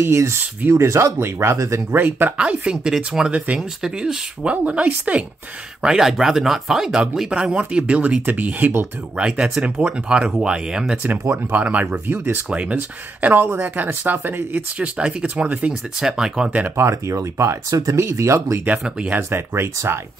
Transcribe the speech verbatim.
is viewed as ugly rather than great, but I think that it's one of the things that is, well, a nice thing, right? I'd rather not find ugly, but I want the ability to be able to, right? That's an important part of who I am. That's an important part of my review disclaimers and all of that kind of stuff. And it's just, I think it's one of the things that set my content apart at the early part. So to me, the ugly definitely has that great side.